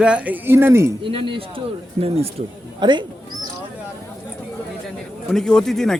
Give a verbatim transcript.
Inani Inani store Inani store আরে উনি কি অতিথি নাকি?